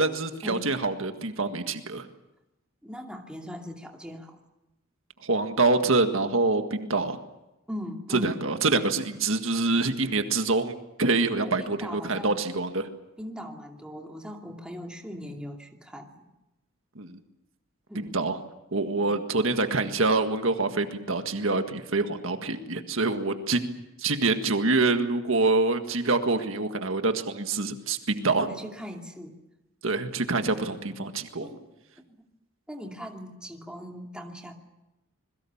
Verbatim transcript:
但是条件好的地方没几个。那哪边算是条件好？黄刀镇，然后冰岛，嗯，这两个，这两个是影子，就是一年之中可以有两百多天都看得到极光的。冰岛蛮多的，我上我朋友去年也有去看。嗯，冰岛，我我昨天才看一下温哥华飞冰岛机票比飞黄岛便宜，所以我今今年九月如果机票够便宜，我可能还会再冲一次冰岛。再去看一次。对，去看一下不同地方的极光。那你看极光当下